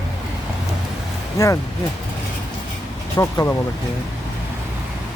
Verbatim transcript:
Yani çok kalabalık yani.